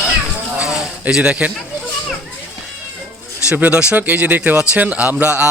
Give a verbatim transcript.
এই যে দেখেন সুপ্রিয় দর্শক, এই যে দেখতে পাচ্ছেন আমরা